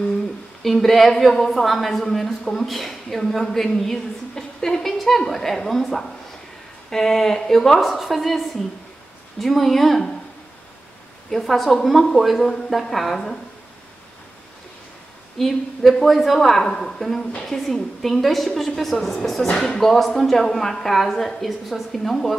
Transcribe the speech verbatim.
Em breve eu vou falar mais ou menos como que eu me organizo, assim, acho que de repente é agora, é, vamos lá. É, eu gosto de fazer assim, de manhã eu faço alguma coisa da casa e depois eu largo, eu não, porque assim, tem dois tipos de pessoas, as pessoas que gostam de arrumar a casa e as pessoas que não gostam